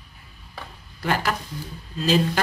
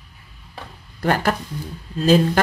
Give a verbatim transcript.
Các bạn cắt nên cắt